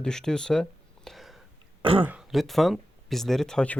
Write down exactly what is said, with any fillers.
düştüyse lütfen bizleri takip